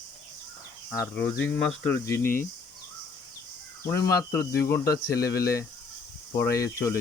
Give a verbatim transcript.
আর রোজিং master যিনি উনি মাত্র দুই ঘন্টা ছেলেবেলে পড়াইয়ে চলে